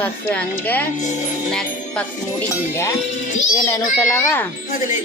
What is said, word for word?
Bus அங்கே snacks bus முடிங்க. இதில் நூற்றலாவா?